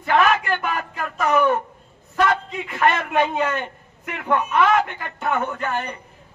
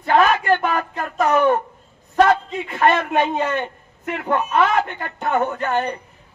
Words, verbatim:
चढ़ा के बात करता हूँ, सबकी खैर नहीं है, सिर्फ आप इकट्ठा हो जाए।